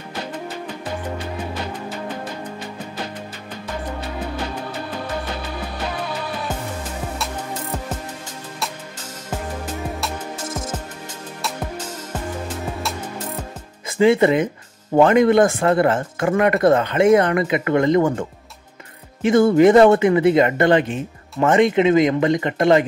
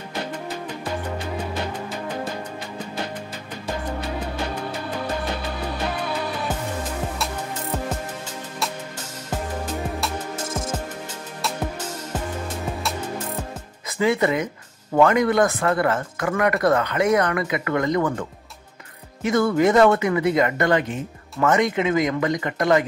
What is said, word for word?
ಸ್ನೇಹಿತರೆ, ವಾಣಿವಿಲಾಸ ಸಾಗರ ಕರ್ನಾಟಕದ ಹಳೆಯ ಅಣೆಕಟ್ಟುಗಳಲ್ಲಿ ಒಂದು. ಇದು ವೇದಾವತಿ ನದಿಗೆ ಅಡ್ಡಲಾಗಿ ಮಾರಿ ಕಣಿವೆ ಎಂಬಲ್ಲಿ ಕಟ್ಟಲಾಗಿದೆ.